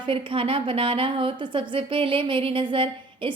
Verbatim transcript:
फिर खाना बनाना हो तो सबसे पहले मेरी नज़र इस